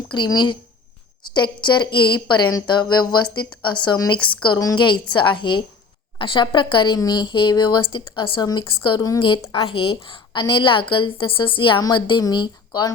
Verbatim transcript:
Creamy texture येईपर्यंत व्यवस्थित असं मिक्स करून घ्यायचं आहे। अशा प्रकारे मी हे व्यवस्थित असं मिक्स करून घेत आहे आणि लागल तसंच यामध्ये मी कॉर्न